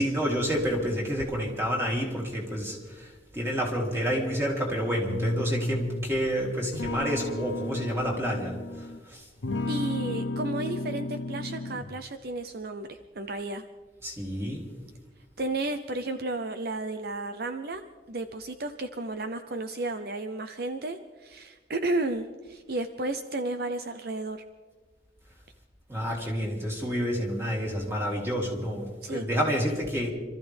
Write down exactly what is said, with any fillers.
Sí, no, yo sé, pero pensé que se conectaban ahí porque pues tienen la frontera ahí muy cerca, pero bueno, entonces no sé qué, qué, pues, qué mar es o cómo se llama la playa. Y como hay diferentes playas, cada playa tiene su nombre, en realidad. Sí. Tenés, por ejemplo, la de la Rambla, de Pocitos, que es como la más conocida, donde hay más gente. Y después tenés varias alrededor. Ah, qué bien, entonces tú vives en una de esas, maravilloso, ¿no? Sí. Déjame decirte que